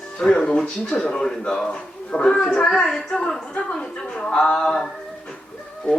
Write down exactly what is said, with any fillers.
자기야 근데 옷 진짜 잘 어울린다. 아 자기야 이쪽으로 무조건 이쪽으로. 아. 오.